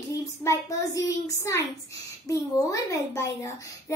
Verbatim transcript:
dreams by pursuing science, being overwhelmed by the